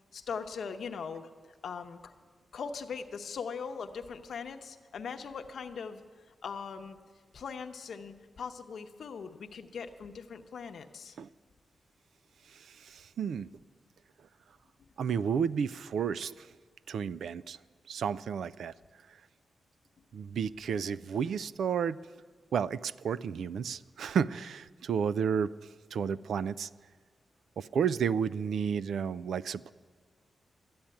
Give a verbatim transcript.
start to, you know, um, cultivate the soil of different planets, imagine what kind of um, plants and possibly food we could get from different planets. Hmm. I mean, we would be forced to invent something like that. Because if we start, well, exporting humans to other to other planets, of course they would need um, like sup-